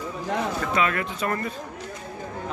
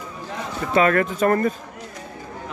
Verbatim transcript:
कितना आ गया चचा मंदिर?